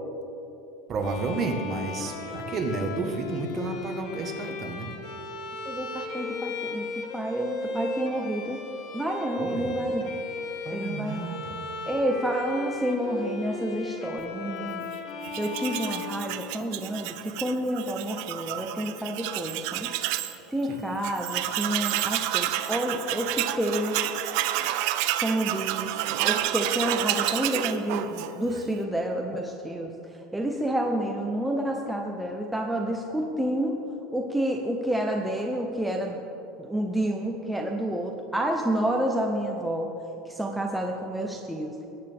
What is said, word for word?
Provavelmente, mas aquele, né? Eu duvido muito que ela vai pagar esse cartão, né? Pegou o cartão do pai, do pai, o pai tinha morrido. Vai não, ele não vai não. Ele não vai não. Ei, falando assim, morrer nessas histórias, menino. Eu tive uma raiva tão grande que quando minha avó morreu, ela foi de casa de coisa, sabe? Tinha casa, tinha as coisas. Olha, eu fiquei, como diz, eu fiquei com uma raiva tão grande dos filhos dela, dos meus tios. Eles se reuniram numa das casas dela e estavam discutindo o que, o que era dele, o que era um de um, o que era do outro. As noras da minha avó, que são casadas com meus tios,